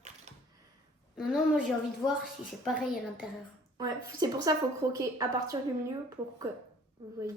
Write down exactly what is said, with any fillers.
Non, non, moi j'ai envie de voir si c'est pareil à l'intérieur. Ouais, c'est pour ça qu'il faut croquer à partir du milieu pour que vous voyez.